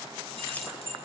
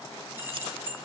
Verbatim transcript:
(no speech)